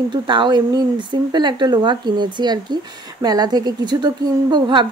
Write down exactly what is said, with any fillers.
কিন্তু তাও এমনি সিম্পল একটা লোহা কিনেছি আর কি, মেলা থেকে কিছু তো কিনবো ভাব